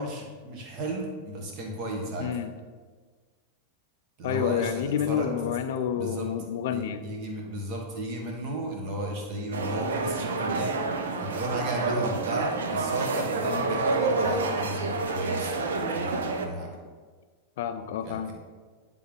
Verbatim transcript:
مش مش حلو بس كان كويس، عارف. امم. اللي هو ايوه، قشطة يعني يجي منه تتفرج مع انه بالظبط. مغني ي- يعني. يجي من- بالظبط يجي منه اللي هو قشطة، يجي منه هو بس عشان كان ايه، كان بيقول حاجة يعملها وبتاع، بس هو كان بيعمل برضه حاجة كويسة، مش مش مش وحشة ولا حاجة. فاهمك، اه، كان فاهم. كان